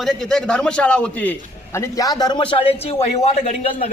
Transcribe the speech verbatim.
तिथे एक धर्मशाळा होती आणि त्या धर्मशाळेची वहिवाट गडिंग्लज नगर